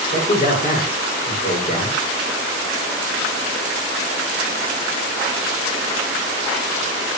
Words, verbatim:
Take it up now. Take it up.